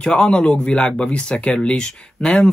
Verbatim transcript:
Ha analóg világba visszakerül is, nem